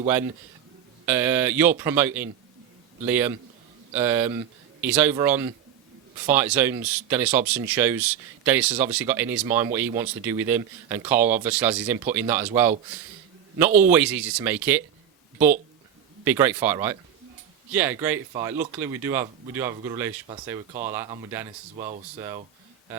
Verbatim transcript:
when uh, you're promoting Liam, um, he's over on Fight Zone's Dennis Hobson shows. Dennis has obviously got in his mind what he wants to do with him, and Carl obviously has his input in that as well. Not always easy to make it, but be a great fight, right? Yeah, great fight. Luckily, we do have we do have a good relationship, I say, with Carl and with Dennis as well. So